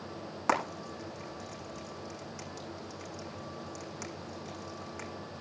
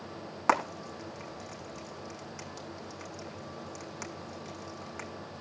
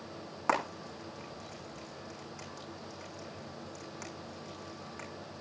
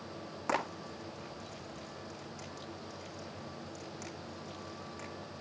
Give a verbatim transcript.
(no speech)